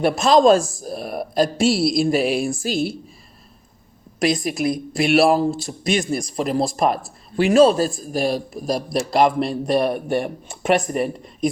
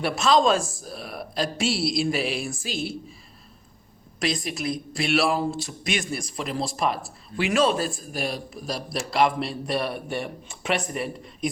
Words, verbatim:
The powers uh, at B in the A N C basically belong to business for the most part. We know that the the, the government, the, the president is